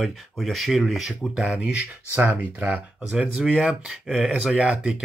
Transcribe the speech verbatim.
hogy, hogy a sérülések után is számít rá az edzője. Ez a játék